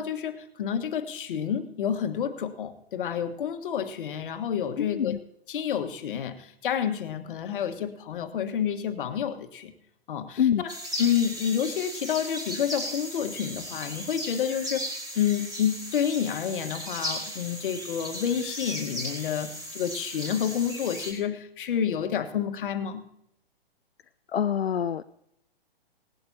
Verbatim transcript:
就是可能这个群有很多种，对吧？有工作群，然后有这个嗯。亲友群、家人群，可能还有一些朋友，或者甚至一些网友的群，嗯。那，嗯。嗯，尤其是提到这比如说像工作群的话，你会觉得就是，嗯，你对于你而言的话，嗯，这个微信里面的这个群和工作其实是有一点儿分不开吗？呃